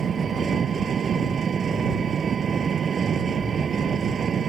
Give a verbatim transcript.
(no speech)